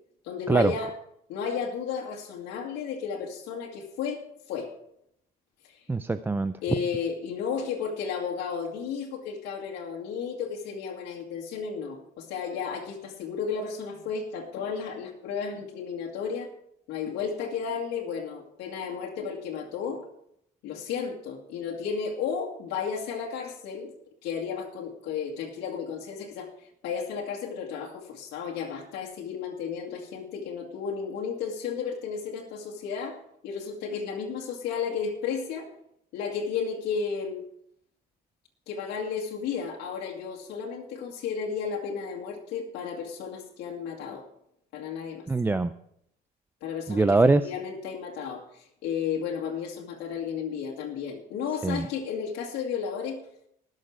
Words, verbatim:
donde no Claro. haya no haya duda razonable de que la persona que fue, fue. Exactamente. Eh, y no que porque el abogado dijo que el cabro era bonito, que tenía buenas intenciones, no. O sea, ya aquí está seguro que la persona fue, están todas las, las pruebas incriminatorias, no hay vuelta que darle, bueno, pena de muerte para el que mató, lo siento, y no tiene, o váyase a la cárcel, quedaría más con, eh, tranquila con mi conciencia, quizás váyase a la cárcel, pero trabajo forzado, ya basta de seguir manteniendo a gente que no tuvo ninguna intención de pertenecer a esta sociedad, y resulta que es la misma sociedad la que desprecia, la que tiene que, que pagarle su vida. Ahora yo solamente consideraría la pena de muerte para personas que han matado, para nadie más. Ya. Para personas ¿Violadores? que efectivamente han matado. Eh, bueno, para mí eso es matar a alguien en vida también. No, Sí. sabes que en el caso de violadores,